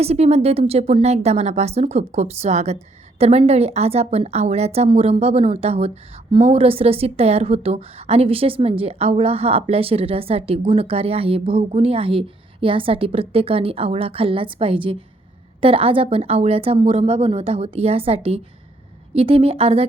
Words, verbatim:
रेसिपीमध्ये तुमचे पुन्हा एकदा मनापासून खूप खूप स्वागत। तर मंडळी, आज आपण आवळ्याचा मुरंबा बनवत आहोत। मऊ रसरसीत तयार होतो आणि विशेष म्हणजे आवळा हा आपल्या शरीरासाठी गुणकारी आहे, बहुगुणी आहे। यासाठी प्रत्येकाने आवळा खाल्लाच पाहिजे। तर आज आपण आवळ्याचा मुरंबा बनवत आहोत। यासाठी इथे मी अर्धा